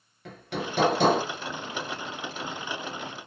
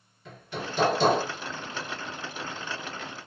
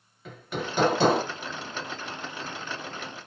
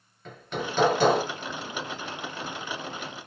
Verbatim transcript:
(no speech)